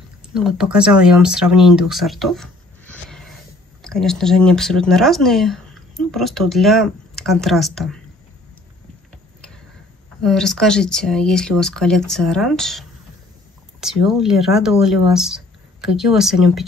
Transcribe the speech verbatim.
Ну вот, показала я вам сравнение двух сортов. Конечно же, они абсолютно разные, ну, просто для контраста. Расскажите, есть ли у вас коллекция оранж? Цвел ли, радовал ли вас? Какие у вас о нем впечатления?